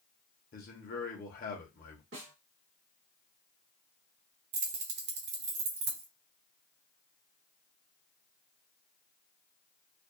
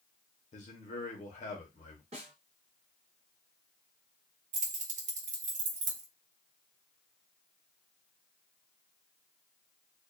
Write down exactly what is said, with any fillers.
his invariable habit, my